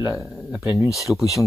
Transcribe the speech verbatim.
La, la pleine lune, c'est l'opposition